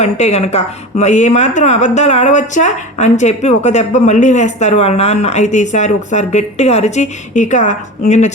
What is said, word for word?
అంటే కనుక ఏమాత్రం అబద్ధాలు ఆడవచ్చా అని చెప్పి ఒక దెబ్బ మళ్ళీ వేస్తారు వాళ్ళ నాన్న. అయితే ఈసారి ఒకసారి గట్టిగా అరిచి ఇక నిన్న